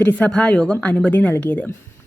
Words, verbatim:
ത്രിസഭായോഗം അനുമതി നൽകിയത്.